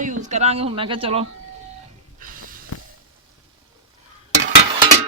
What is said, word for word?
Use करांगे। हुण मैं कहा चलो